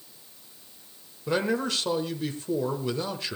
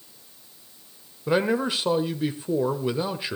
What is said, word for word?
But I never saw you before without your